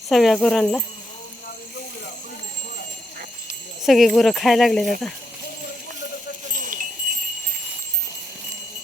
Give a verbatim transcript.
सगळ्या गुरांना. सगळी गुरं खायला लागलेत आता.